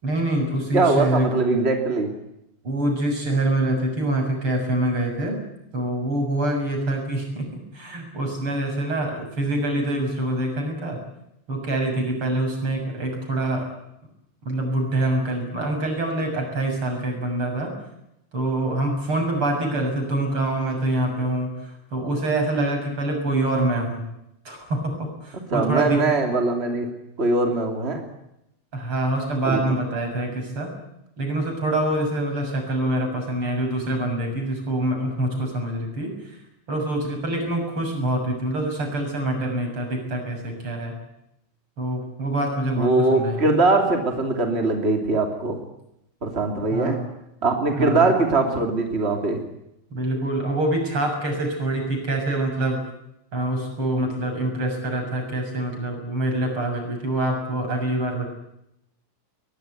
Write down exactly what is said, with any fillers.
नहीं नहीं, उसी क्या हुआ था शहर। मतलब एग्जैक्टली? वो जिस शहर में रहती थी वहाँ के कैफे में गए थे, तो वो हुआ ये था कि उसने जैसे ना फिजिकली तो एक दूसरे को देखा नहीं था। तो वो कह रही थी कि पहले उसने एक, एक थोड़ा मतलब बुढ़े अंकल, अंकल क्या मतलब एक अट्ठाईस साल का एक बंदा था। तो हम फोन पे बात ही कर रहे थे, तुम कहाँ हो, मैं तो यहाँ पे हूँ। तो उसे ऐसा लगा कि पहले कोई और मैं हूँ। तो वो अच्छा, थोड़ा मैं दिख। मैं वाला मैंने कोई और मैं हूँ है। हाँ, उसने बाद में बताया था ये किस्सा। लेकिन उसे थोड़ा वो जैसे मतलब शक्ल वगैरह पसंद नहीं आई जो दूसरे बंदे की, जिसको वो मैं- मुझको समझ रही थी। पर वो सोच रही पर लेकिन वो खुश बहुत हुई थी, मतलब उसे शक्ल से मैटर नहीं था, दिखता कैसे क्या है। तो वो बात मुझे वो बहुत पसंद आई। किरदार से पसंद करने लग गई थी आपको, प्रशांत भैया। हाँ आपने किरदार की हाँ, छाप छोड़ दी थी वहां पे। बिल्कुल। वो भी छाप कैसे छोड़ी थी, कैसे मतलब अ, उसको मतलब इम्प्रेस करा था, कैसे मतलब वो मेरे लिए पागल भी थी, वो आपको अगली बार